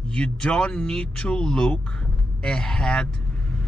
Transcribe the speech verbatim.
You don't need to look ahead